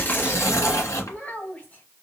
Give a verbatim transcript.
Mouse.